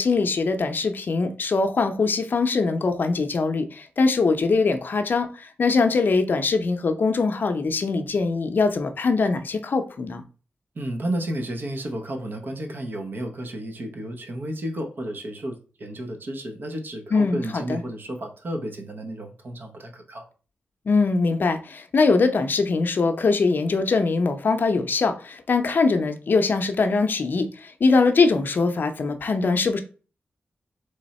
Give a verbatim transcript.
心理学的短视频说换呼吸方式能够缓解焦虑，但是我觉得有点夸张。那像这类短视频和公众号里的心理建议，要怎么判断哪些靠谱呢？嗯，判断心理学建议是否靠谱呢？关键看有没有科学依据，比如权威机构或者学术研究的支持。那些只靠个嗯，人好的。经历或者说法特别简单的内容，通常不太可靠。嗯，明白。那有的短视频说科学研究证明某方法有效，但看着呢又像是断章取义。遇到了这种说法，怎么判断是不是